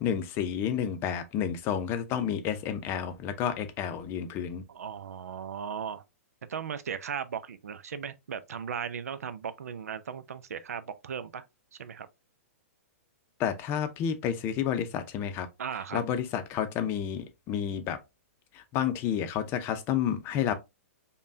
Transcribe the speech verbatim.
หนึ่งสีหนึ่งแบบหนึ่งทรงก็จะต้องมี เอส เอ็ม แอล แล้วก็ เอ็กซ์ แอล ยืนพื้นอ๋อแต่ต้องมาเสียค่าบล็อกอีกเนอะใช่ไหมแบบทำลายนี่ต้องทำบล็อกหนึ่งนะต้องต้องเสียค่าบล็อกเพิ่มปะใช่ไหมครับแต่ถ้าพี่ไปซื้อที่บริษัทใช่ไหมครับอ่าครับแล้วบริษัทเขาจะมีมีแบบบางทีอะเขาจะคัสตอมให้รับ